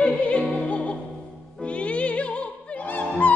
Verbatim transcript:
(no speech)